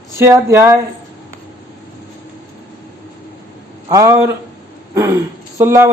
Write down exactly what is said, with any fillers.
छह अध्याय और सोलह